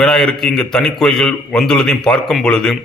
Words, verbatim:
விநாயகருக்கு இங்கு தனி கோயில்கள் வந்துள்ளதையும் பார்க்கும் பொழுது